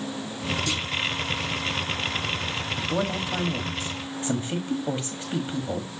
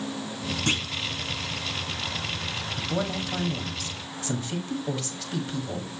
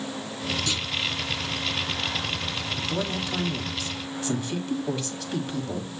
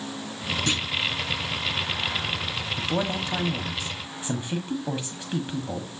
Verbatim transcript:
Before that time lapse, some fifty or sixty people